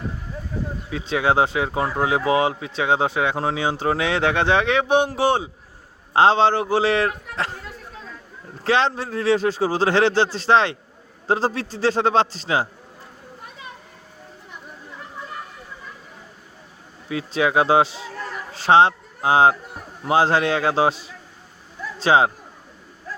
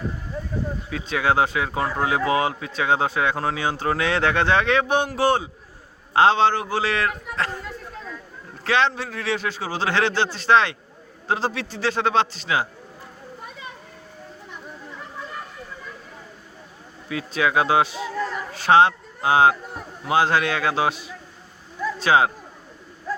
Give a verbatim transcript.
Pitch একাদশের কন্ট্রোলে বল, pitch একাদশের এখনো নিয়ন্ত্রণে, দেখা যাক এবং গোল। আবারও গোলের কেন ভিডিও শেষ করবো, তোরা হেরে যাচ্ছিস তাই? তোরা তো পিচ্চিদের সাথে পাচ্ছিস না। পিচ একাদশ সাত আর মাঝারি একাদশ চার।